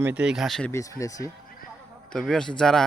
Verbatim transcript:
আমি তো এই ঘাসের বীজ ফেলেছি। তো ভিউয়ার্স যারা